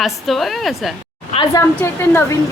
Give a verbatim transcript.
असतो बघा कसा. आज आमच्या इथे नवीन